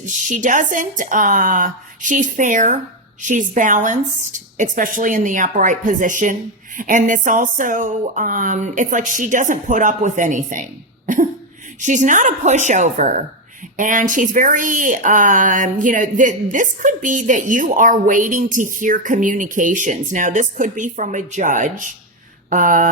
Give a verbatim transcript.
She doesn't, uh, she's fair, she's balanced, especially in the upright position. And this also, um, it's like she doesn't put up with anything. She's not a pushover. And she's very, um, you know, th- this could be that you are waiting to hear communications. Now, this could be from a judge. Uh,